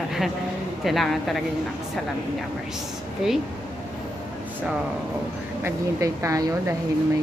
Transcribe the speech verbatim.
Kailangan talaga yun ng salamin, yammers. Okay? So, maghihintay tayo dahil may